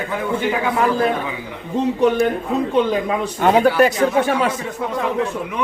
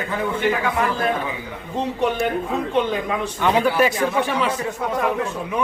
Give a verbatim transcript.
কোটি টাকা মারলেন, গুম করলেন, খুন করলেন মানুষ, আমাদের ট্যাক্সের পয়সা মারছে।